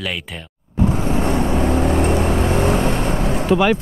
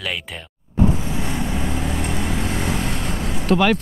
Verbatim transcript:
later. तो भाई